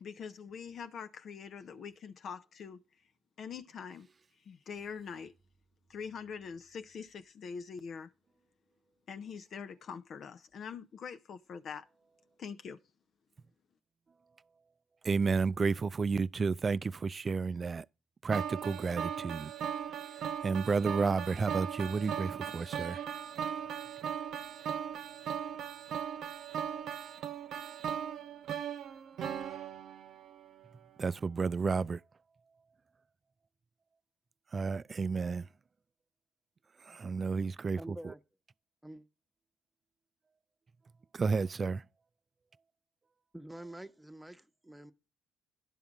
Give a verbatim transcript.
because we have our Creator that we can talk to anytime, day or night, three hundred sixty-six days a year, and He's there to comfort us. And I'm grateful for that. Thank you. Amen. I'm grateful for you too. Thank you for sharing that practical gratitude. And Brother Robert, how about you? What are you grateful for, sir? That's what Brother Robert. Uh, amen. I know he's grateful for. Um, Go ahead, sir. is my mic, the mic, my